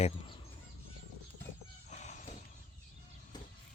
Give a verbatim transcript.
น